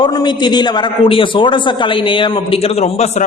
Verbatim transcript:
பௌர்ணமி திதியில வரக்கூடிய சோடச கலை நேரம் அப்படிங்கிறது ரொம்ப சிறப்பு.